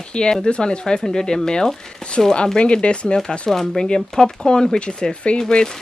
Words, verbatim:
here. So this one is five hundred milliliters. So I'm bringing this milk as well. I'm bringing popcorn, which is a favorite.